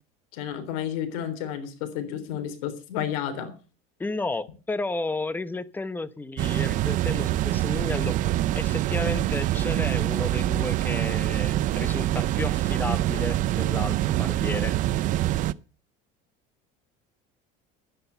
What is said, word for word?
Cioè, no, come dicevi tu, non c'è una risposta giusta e una risposta sbagliata. No, però riflettendosi e riflettendo su questo indovinello, effettivamente ce n'è uno dei due che risulta più affidabile dell'altro barbiere.